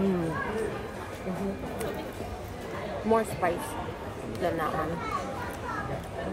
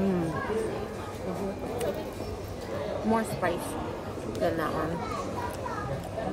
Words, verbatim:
Mm. More spice than that one.